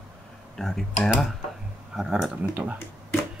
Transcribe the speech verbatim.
dari teh lah, harap-harap temen itu lah.